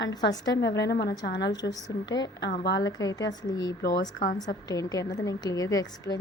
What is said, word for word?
and first time ఎవరైనా మన channel చూస్తుంటే వాళ్ళకైతే అసలు ఈ బ్లౌజ్ కాన్సెప్ట్ ఏంటి అన్నది నేను క్లియర్గా ఎక్స్ప్లెయిన్